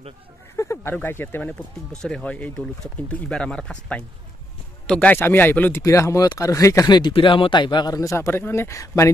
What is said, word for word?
আৰু গাইছ ইয়াতে মানে প্ৰত্যেক বছৰে হয় এই দৌল উৎসৱ কিন্তু ইবাৰ আমাৰ ফাৰ্ষ্ট টাইম তো গাইছ আমি আহি পালো দীপিৰা সময়ত আৰু সেইকাৰণে দীপিৰা সময়ত আহিবা কাৰণে চাহ পাৰে মানে